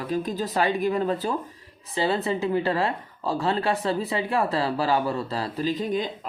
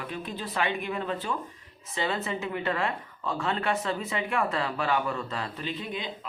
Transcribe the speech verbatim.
क्योंकि जो side given बच्चों सेवन सेंटीमीटर है और घन का सभी साइड क्या होता है, बराबर होता है। तो लिखेंगे